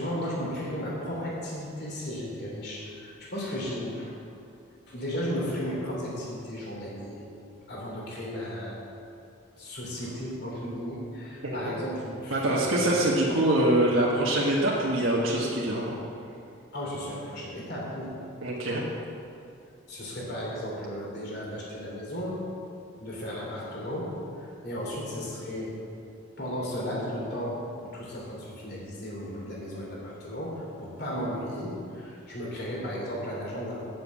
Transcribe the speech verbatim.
Moi, moi, je m'occupe de ma propre activité si j'ai des riches. Je pense que j'ai déjà, je me ferai mes propres activités journalières avant de créer ma société, entre guillemets. Par exemple, Attends, est-ce que ça c'est du coup euh, la prochaine étape ou il y a autre chose qui vient? ah, je suis à la prochaine étape. Oui. Ok. Ce serait par exemple euh, déjà d'acheter la maison, de faire l'appartement, et ensuite ce serait pendant ce laps de temps où tout ça va se finaliser au niveau de la maison et de l'appartement, pour ne pas m'ennuyer, je me créerais par exemple un agenda.